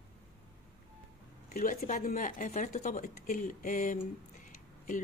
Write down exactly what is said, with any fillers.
دلوقتي بعد ما فردت طبقة